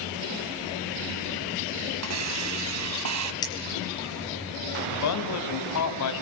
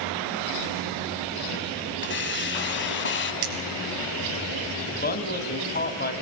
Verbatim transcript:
The bun was in part by